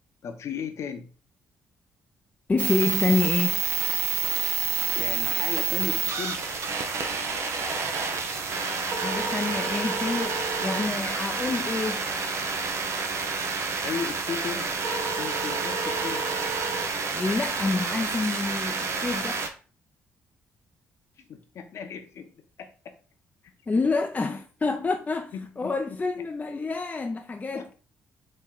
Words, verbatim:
طب في ايه تاني؟ في ايه تاني ايه؟ يعني حاجة تانية في السن؟ حاجة تانية ايه دي؟ يعني هقول ايه؟ اي افتكر لا انا عايزة من الصوت ده. يعني ايه لا هو الفيلم مليان حاجات